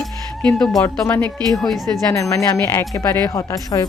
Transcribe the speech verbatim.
কিন্তু বর্তমানে কি হয়েছে জানেন, মানে আমি একেবারে হতাশ হয়ে